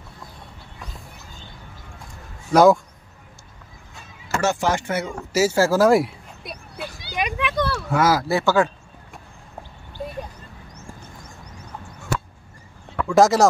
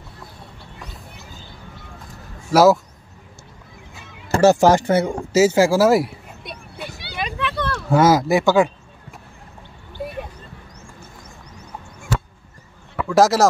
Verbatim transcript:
लाओ थोड़ा फास्ट फेंको, तेज फेंको ना भाई। ते, ते, तेज फेंको अब। हाँ ले पकड़, ठीक है, उठा के लाओ।